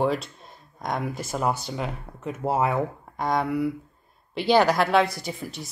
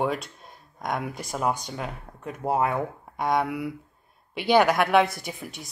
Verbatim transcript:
wood. Um, this will last them a, a good while. Um, but yeah, they had loads of different designs.